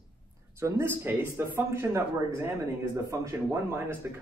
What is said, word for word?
So in this case, the function that we're examining is the function one minus the